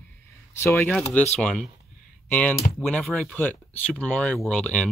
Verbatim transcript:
So I got this one, and whenever I put Super Mario World in,